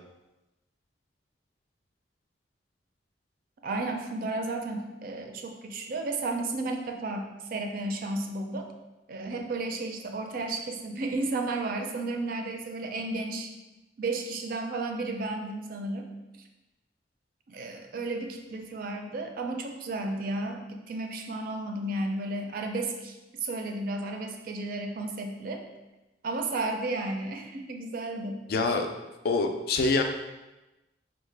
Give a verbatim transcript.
Aynen, Fundora zaten e, çok güçlü ve sahnesini ben ilk defa seyretme şansı buldum. E, hep böyle şey işte orta yaş kesim insanlar var. Sanırım neredeyse böyle en genç beş kişiden falan biri bendim sanırım. E, öyle bir kitlesi vardı ama çok güzeldi ya. Gittiğime pişman olmadım yani, böyle arabesk söyledi, biraz arabesk geceleri konseptli. Ama sardı yani. Güzeldi. Ya o şey